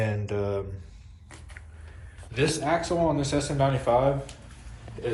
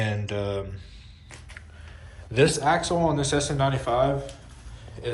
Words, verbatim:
And um, this axle on this S M ninety-five